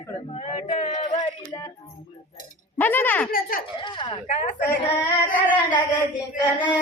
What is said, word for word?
म्हणा ना काय असं